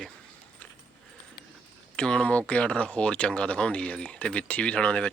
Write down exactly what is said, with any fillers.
ਚੋਣ ਮੌਕੇ ਆਰਡਰ ਹੋਰ ਚੰਗਾ ਦਿਖਾਉਂਦੀ ਹੈਗੀ, ਤੇ ਵਿੱਥੀ ਵੀ ਥਣਾ ਦੇ ਵਿੱਚ